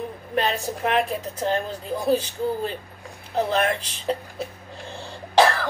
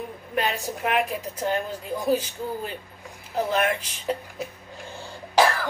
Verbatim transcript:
Madison Park at the time was the only school with a large